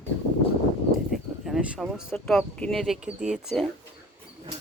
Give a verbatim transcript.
এখানে সমস্ত টপ কিনে রেখে দিয়েছে।